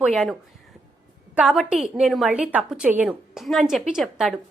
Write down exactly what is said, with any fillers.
పోయాను కాబట్టి నేను మళ్ళీ తప్పు చెయ్యను అని చెప్పి చెప్తాడు.